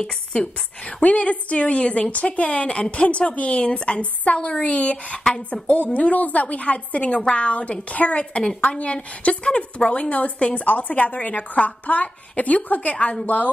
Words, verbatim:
soups. We made a stew using chicken and pinto beans and celery and some old noodles that we had sitting around and carrots and an onion, just kind of throwing those things all together in a crock pot. If you cook it on low